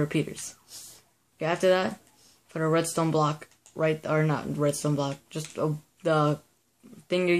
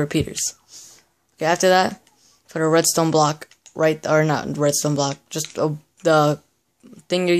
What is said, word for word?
repeaters. Okay, after that, put a redstone block right, or not redstone block, just uh, the thing you